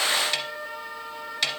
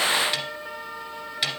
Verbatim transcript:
(no speech)